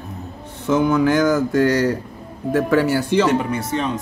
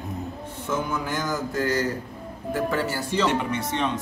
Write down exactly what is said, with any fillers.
Son monedas de, de premiación. De premiación.